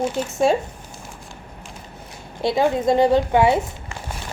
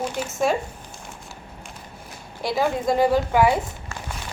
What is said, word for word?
বুটিক্সের, এটাও reasonable price,